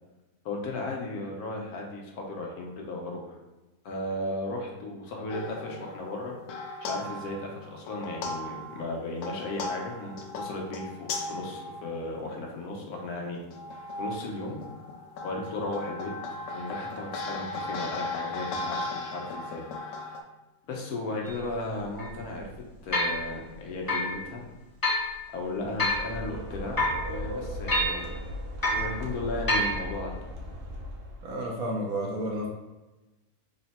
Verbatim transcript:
فقلت لها عادي رايح، عادي صحابي رايحين كده واروح. آه رحت وصاحبي ده اتقفش واحنا بره، مش عارف ازاي اتقفش اصلا يعني، ما بيناش اي حاجه، اتصلت بيه في في نص في واحنا في النص، واحنا يعني في نص اليوم، وقالت له روح البيت. هي كانت حتى ما تسأل انت فين ولا اي حاجه، هي كانت عارفه مش عارفه ازاي. بس وبعد كده بقى مامتي انا عرفت، آه، هي كلمتها، او لا انا مش انا اللي قلت لها، وبس يعني. والحمد لله يعني الموضوع عدى. انا فاهمك، واعتبر